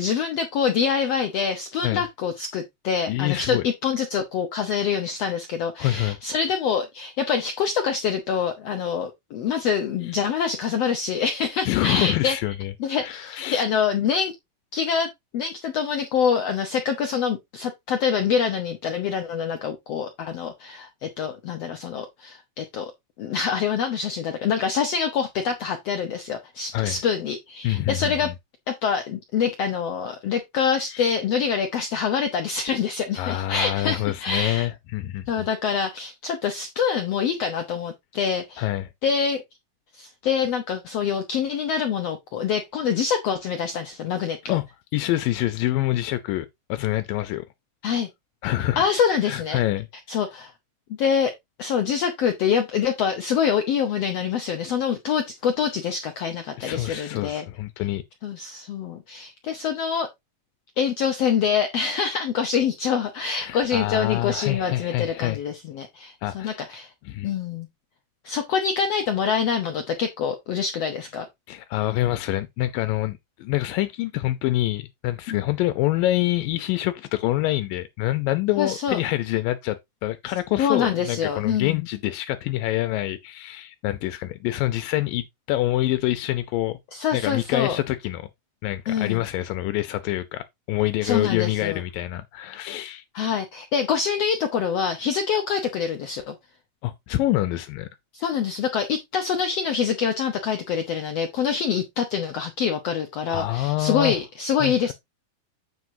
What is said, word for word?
自分でこう ディーアイワイ でスプーンラッはい。クを作って、あの、ひとええすごい。いっぽんずつこう数えるようにしたんですけど、はいはい。それでもやっぱり引っ越しとかしてると、あの、まず邪魔だし、かさばるし。そうでですよね。でで、あの、年季が年季とともにこう、あの、せっかくその、さ例えばミラノに行ったら、ミラノの中をこう、あの、えっと、なんだろう、その、えっと、あれは何の写真だったか、なんか写真がこうペタッと貼ってあるんですよ、スはい。スプーンに。うん、ふんで、それがふんふん。やっぱ、ね、あの、劣化して糊が劣化して剥がれたりするんですよね。ああ、なるほどですね。ふんふんふそう、ん。だから、ちょっとスプーンもういいかなと思って、はい。でで、なんかそういう気になるものをこう、で、今度磁石を集め出したんですよ、マグネット。あ、一緒です一緒です。自分も磁石集めやってますよ。はい。ああ、そうなんですね。はい。そう。で、そう、磁石ってやっぱやっぱすごいおいい思い出になりますよね。その当地ご当地でしか買えなかったりすそうっすそうっす、るんで。ほんとに。そうそう。で、その延長線でご朱印帳ご朱印帳にああ、はいはい御朱印を集めてる感じはいはい。ですね。あ、そう、なんかうん。うん。そこに行かないともらえないものって結構嬉しくないですか？あ、わかります、それ。なんかあの、なんか最近ってほんとに、なんですかね、ほんとにオンライン イーシー ショップとかオンラインで、なんなんでそうそう。も手に入る時代になっちゃったからこそうなんそ、ですよ。なんかこのうん。現地でしか手に入らない、なんていうんすかね、で、その実際に行った思い出と一緒にこう、なんかそうそう見返したそ時の、なんう。うん。かありますよね、その嬉しさというか、思い出がよそうなんです蘇るよ。みたいな。はい。で、御朱印のいいところは、日付を書いてくれるんですよ。あ、そうなんですね。そうなんです。だから行ったその日の日付をちゃんと書いてくれてるので、この日に行ったっていうのがはっきり分かるから、すごあいすあ、ごいいいです。はいはい。